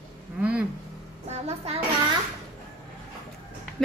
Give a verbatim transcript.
Hmm. Mama sarap.